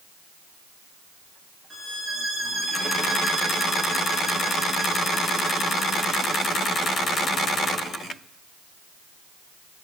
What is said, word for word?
(no speech)